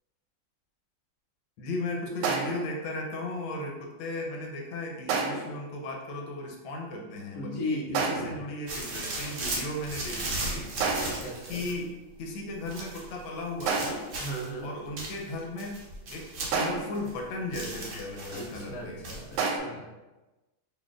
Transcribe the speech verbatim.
जी, मैं कुछ-कुछ वीडियो देखता रहता हूँ और कुत्ते मैंने देखा है कि इंग्लिश में उनको बात करो तो वो रिस्पॉन्ड करते हैं। बल्कि जी, इसी से जुड़ी एक इंटरेस्टिंग वीडियो मैंने देखी थी अच्छा, अच्छा। कि किसी के घर में कुत्ता पला हुआ हाँ, है हाँ। और उनके घर में एक कलरफुल बटन जैसे थे अलग-अलग कलर अच्छा, के। अच्छा, अच्छा।